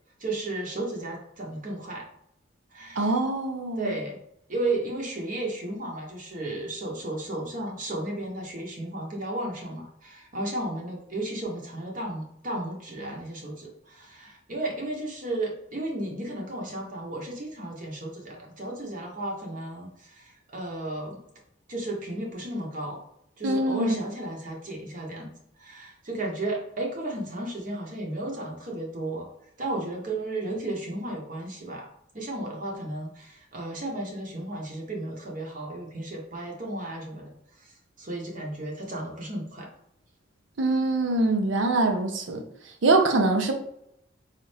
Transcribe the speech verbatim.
就是手指甲长得更快。哦，对，因为因为血液循环嘛，就是手手手上手那边的血液循环更加旺盛嘛。然后像我们的，尤其是我们常用的大拇大拇指啊那些手指，因为因为就是因为你你可能跟我相反，我是经常剪手指甲的，脚指甲的话可能呃就是频率不是那么高，就是偶尔想嗯，起来才剪一下这样子。就感觉哎过了很长时间好像也没有长得特别多，但我觉得跟人体的循环有关系吧。就像我的话，可能呃下半身的循环其实并没有特别好，因为平时也不爱动啊什么的，所以就感觉它长得不是很快。嗯，原来如此，也有可能是